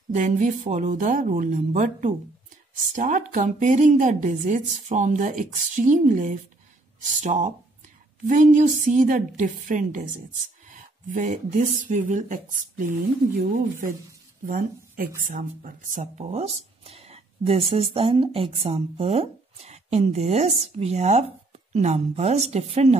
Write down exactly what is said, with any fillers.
Then we follow the rule number two. Start comparing the digits from the extreme left. Stop when you see the different digits. This we will explain you with one example. Suppose this is an example. In this we have numbers, different numbers.